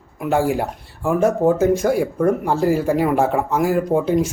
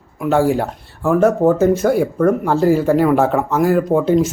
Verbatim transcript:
ഉണ്ടാകില്ല. അതുകൊണ്ട് potting mix എപ്പോഴും നല്ല രീതിയിൽ തന്നെ ഉണ്ടാക്കണം. അങ്ങനെ ഒരു പോട്ടിംഗ് മിക്സ്